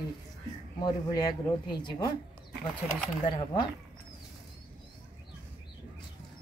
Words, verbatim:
मोर भाया growth हो गछ भी सुंदर हम।